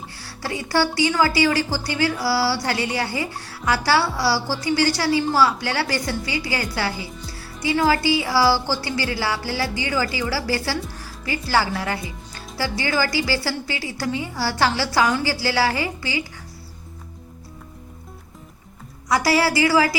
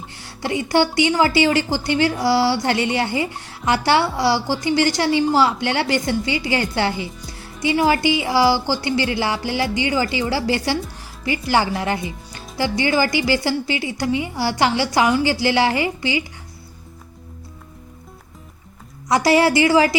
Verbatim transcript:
तर इथं तीन वाटी एवढी कोथिंबीर झालेली आहे। आता कोथिंबीरच्या निम्म आपल्याला बेसन पीठ घ्यायचं आहे। तीन वाटी कोथिंबीरीला आपल्याला दीड वाटी एवढं बेसन पीठ लागणार आहे। तर दीड वाटी बेसन पीठ इथं मी चांगलं चाळून घेतलेलं आहे पीठ। आता या दीड वाटी